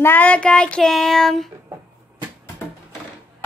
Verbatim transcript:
Not a guy cam.